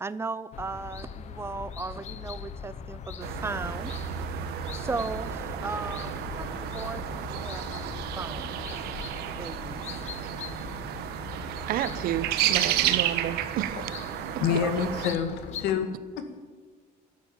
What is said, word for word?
I know uh, you all already know we're testing for the sound. So, um, how many boys do you have on your phone? Babies? I have two, like normal. Yeah, me too. Two.